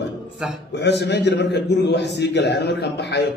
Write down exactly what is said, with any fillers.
صح وحسمين جرى مركب جورج واحد سيجل أنا مركب بحايو